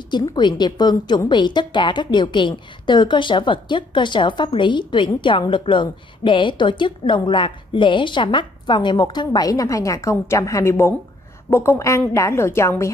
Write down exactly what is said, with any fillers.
chính quyền địa phương chuẩn bị tất cả các điều kiện từ cơ sở vật chất, cơ sở pháp lý, tuyển chọn lực lượng để tổ chức đồng loạt lễ ra mắt vào ngày một tháng bảy năm hai nghìn không trăm hai mươi tư. Bộ Công an đã lựa chọn